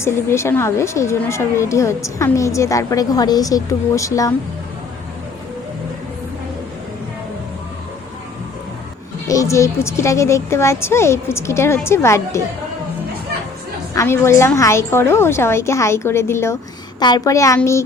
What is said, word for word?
Celebration হবে, সেই জন্য সব রেডি হচ্ছে। আমি এই যে তারপরে ঘরে এসে একটু বসলাম। এই যে এই পুচকিটাকে দেখতে পাচ্ছ, এই পুচকিটার হচ্ছে বার্থডে। আমি বললাম হাই করো, ও সবাইকে হাই করে দিল। তারপরে আমি